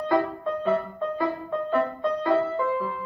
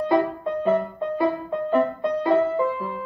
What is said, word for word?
(no speech)